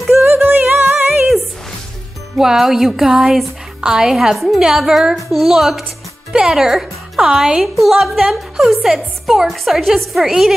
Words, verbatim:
Googly eyes! Wow, you guys, I have never looked better. I love them. Who said sporks are just for eating?